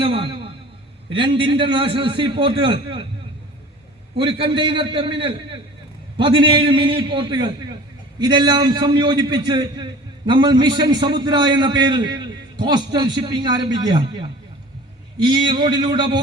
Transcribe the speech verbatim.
രണ്ട് ഇന്റർനാഷണൽ സീപോർട്ടുകൾ, ഒരു container terminal, പതിനേഴ് മിനി പോർട്ടുകൾ, ഇതെല്ലാം സംയോജിപ്പിച്ച് നമ്മൾ മിഷൻ സമുദ്ര എന്ന പേരിൽ കോസ്റ്റൽ ഷിപ്പിംഗ് ആരംഭിക്കുക. ഈ റോഡിലൂടെ